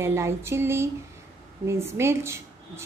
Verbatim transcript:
live chili, minced मिर्च,